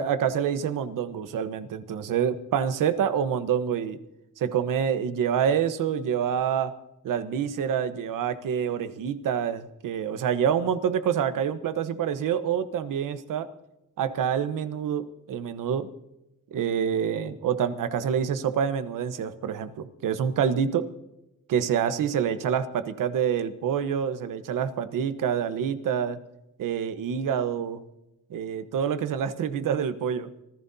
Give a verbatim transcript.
Acá se le dice mondongo usualmente, entonces panceta o mondongo y se come y lleva eso, lleva las vísceras, lleva que orejitas, que, o sea, lleva un montón de cosas. Acá hay un plato así parecido o también está acá el menudo, el menudo, eh, o tam- acá se le dice sopa de menudencias, por ejemplo, que es un caldito que se hace y se le echa las paticas del pollo, se le echa las paticas, alitas, eh, hígado, eh, todo lo que son las tripitas del pollo.